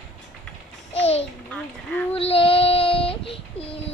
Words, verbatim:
Egule